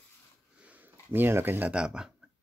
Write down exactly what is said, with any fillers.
Mira lo que es la tapa.